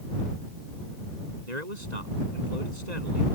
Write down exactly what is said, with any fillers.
There it was stopped and floated steadily